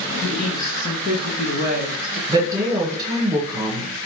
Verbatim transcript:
He eats some food to eat away. That day of time will come